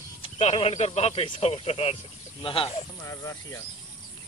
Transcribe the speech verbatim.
তার মানে তোর বাপ এই সাপোর্টার আছে না আমার রাশিয়া